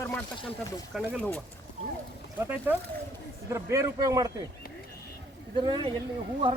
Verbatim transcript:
ಮಾಡ್ತಕ್ಕಂಥದ್ದು ಕಣಗಲ್ ಹೂವು ಗೊತ್ತಾಯ್ತು. ಇದರ ಬೇರು ಉಪಯೋಗ ಮಾಡ್ತೀವಿ. ಇದನ್ನ ಎಲ್ಲಿ ಹೂವು